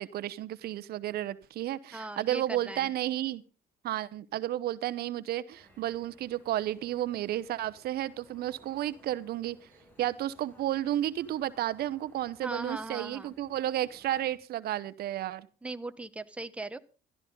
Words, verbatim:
Decoration के frills वगैरह रखी है। हाँ अगर ये वो करना बोलता है है। नहीं, हाँ अगर वो बोलता है नहीं मुझे बलून्स की जो क्वालिटी है वो मेरे हिसाब से है, तो फिर मैं उसको वो एक कर दूंगी। या तो उसको बोल दूंगी कि तू बता दे हमको कौन से हाँ हाँ बलून्स हाँ चाहिए, हाँ। क्योंकि वो लोग एक्स्ट्रा रेट्स लगा लेते हैं यार। नहीं वो ठीक है, आप सही कह रहे हो।